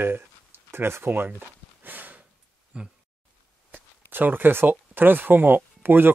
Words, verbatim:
트랜스포머입니다. 음. 자, 그렇게 해서 트랜스포머 보이저